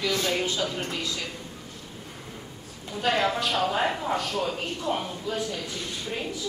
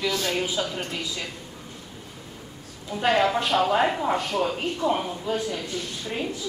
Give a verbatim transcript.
pildējuši atradīsiet. Un tajā pašā laikā šo ikonu glezniecības principu